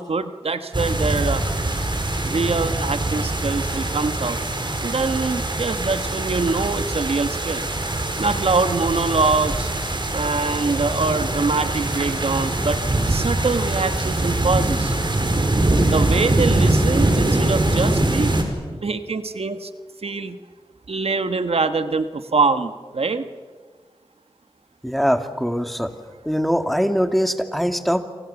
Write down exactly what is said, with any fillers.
good. That's where their uh, real acting skills will comes out. Then yes, that's when you know it's a real skill. Not loud monologues and uh, or dramatic breakdowns, but subtle reactions and pauses. The way they listen instead of just speak, making scenes feel lived in rather than performed, right? Yeah, of course. You know, I noticed I stopped